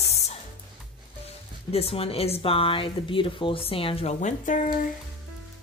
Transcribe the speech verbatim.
This one is by the beautiful Sandra Winther.